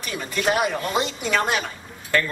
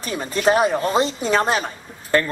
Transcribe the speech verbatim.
Timen, titta här, jag har ritningar med mig.